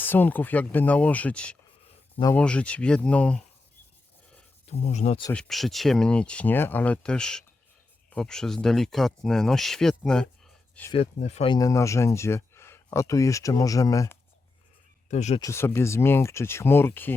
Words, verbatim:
rysunków jakby nałożyć, nałożyć w jedną. Tu można coś przyciemnić, nie? Ale też poprzez delikatne, no świetne, świetne, fajne narzędzie. A tu jeszcze możemy te rzeczy sobie zmiękczyć, chmurki.